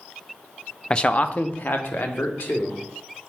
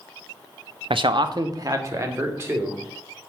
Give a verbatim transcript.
I shall often have to advert to